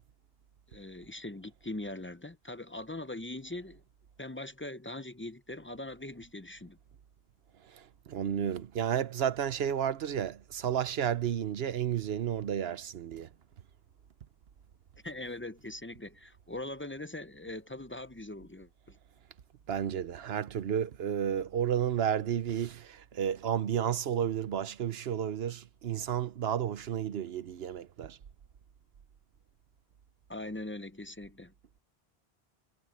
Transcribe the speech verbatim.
e, işte gittiğim yerlerde. Tabii Adana'da yiyince ben başka daha önceki yediklerim Adana değilmiş diye düşündüm. Anlıyorum. Ya hep zaten şey vardır ya, salaş yerde yiyince en güzelini orada yersin diye. Evet, evet, kesinlikle. Oralarda nedense e, tadı daha bir güzel oluyor. Bence de her türlü e, oranın verdiği bir e, ambiyans olabilir, başka bir şey olabilir. İnsan daha da hoşuna gidiyor yediği yemekler. Aynen öyle, kesinlikle.